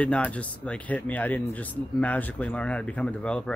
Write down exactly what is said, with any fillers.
did not just like hit me. I didn't just magically learn how to become a developer.